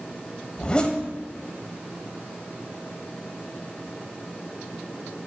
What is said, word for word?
Huh?